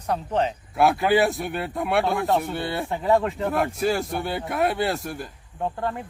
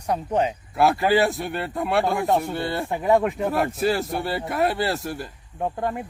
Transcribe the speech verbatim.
सांगतोय, काकडी असू दे, टमाटर असू दे, सगळ्या गोष्टी द्राक्षे असू दे, काय बी असू दे. डॉक्टर आम्ही